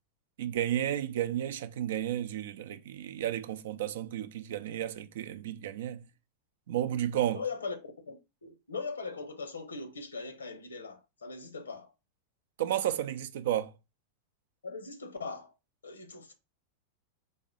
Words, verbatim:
Il gagnait, il gagnait, chacun gagnait. Je- Il y a des confrontations que Jokic gagnait, il y a celles que Embiid gagnait. Mais au bout du Non, il n'y compte, a pas les confrontations. Non, il n'y a pas les confrontations que Jokic gagne quand Embiid est là. Ça n'existe pas. comment ça, ça n'existe pas? Ça n'existe pas. Euh, Il faut